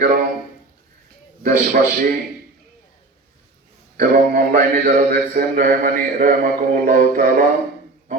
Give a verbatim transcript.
দেশবাসী এবং অনলাইনে যারা দেখছেন রাহমানি রাহমাকুমুল্লাহ তাআলা